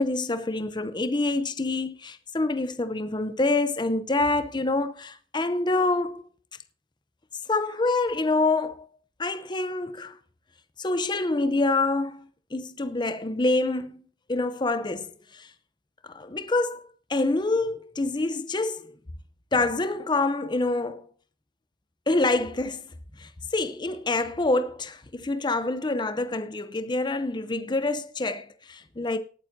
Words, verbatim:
is suffering from A D H D, somebody is suffering from this and that, you know, and uh, somewhere, you know, I think social media is to bla- blame, you know, for this. Uh, because any disease just doesn't come, you know, like this. See, in airport, if you travel to another country, okay, there are rigorous check, like